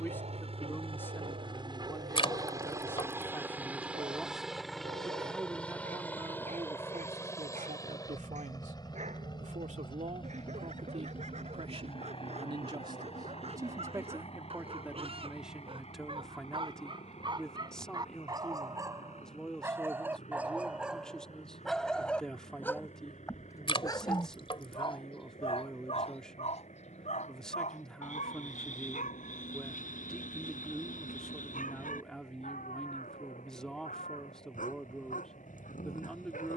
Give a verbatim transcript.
wish to belong the seventh and one hit to defines the force of law, property, oppression and injustice. The Chief Inspector imparted that information in a tone of finality with some ill humor, as loyal servants with real consciousness of their finality and with a sense of the value of their loyal exertion. Of the second half furniture view, where deep in the gloom of a sort of narrow avenue winding through a bizarre forest of wardrobes, with an undergrowth